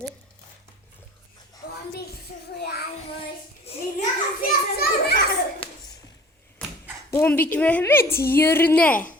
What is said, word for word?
on bir sıfır yanmış. Bombik Mehmet yerine.